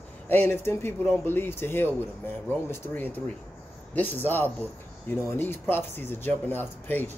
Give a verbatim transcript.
Hey, and if them people don't believe, to hell with them, man. Romans three and three. This is our book, you know, and these prophecies are jumping off the pages.